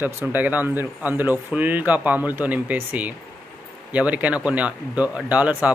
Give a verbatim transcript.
tubs ఉంటాయి కదా, అందు అందులో ఫుల్గా పాములతో నింపేసి ఎవరికైనా కొన్ని డాలర్స్